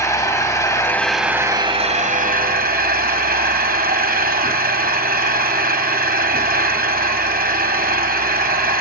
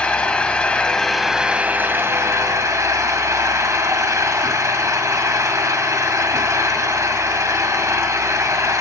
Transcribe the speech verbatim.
(no speech)